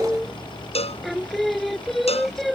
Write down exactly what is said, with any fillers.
I'm gonna be